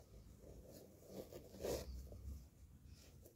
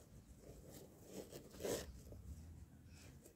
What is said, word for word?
(no speech)